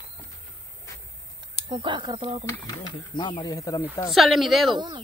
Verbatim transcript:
¿Con qué carta? No, María, esta es la mitad. Sale mi dedo.